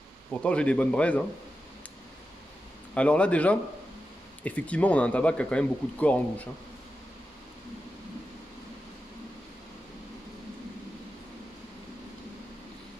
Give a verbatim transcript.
Pourtant j'ai des bonnes braises. Hein. Alors là déjà, effectivement on a un tabac qui a quand même beaucoup de corps en bouche. Hein.